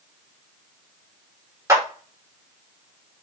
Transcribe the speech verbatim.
(no speech)